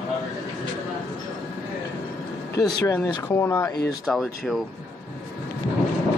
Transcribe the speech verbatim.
Just around this corner is Dulwich Hill.